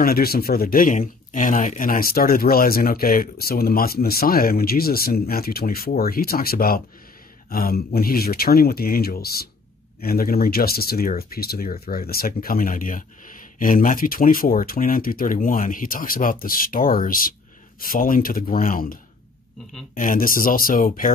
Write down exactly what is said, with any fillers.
to do some further digging, and I and I started realizing, okay, so when the Messiah, when Jesus in Matthew twenty-four, he talks about um, when he's returning with the angels, and they're going to bring justice to the earth, peace to the earth, right? The second coming idea. In Matthew twenty-four, twenty-nine through thirty-one, he talks about the stars falling to the ground. Mm-hmm. And this is also